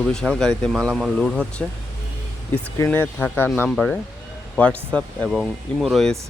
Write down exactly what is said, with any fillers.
বিশাল গাড়িতে মালামাল লোড হচ্ছে। স্ক্রিনে থাকা নাম্বারে হোয়াটসঅ্যাপ এবং ইমো রয়েছে।